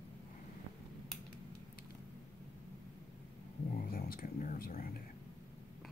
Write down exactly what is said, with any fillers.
Oh, that one's got nerves around it.